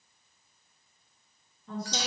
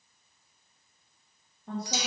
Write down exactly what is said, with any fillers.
En soi